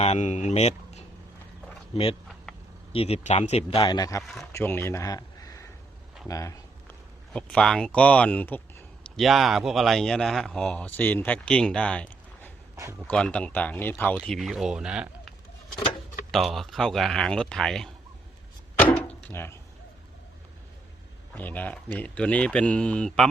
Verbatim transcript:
ประมาณเมตรเมตรยี่สิบสามสิบได้นะครับช่วงนี้นะฮะนะพวกฟางก้อนพวกหญ้าพวกอะไรเงี้ยนะฮะห่อซีนแพ็คกิ้งได้อุปกรณ์ต่างๆนี่เผา ที พี โอ นะฮะต่อเข้ากับหางรถไถนะนี่นะนี่ตัวนี้เป็นปั๊ม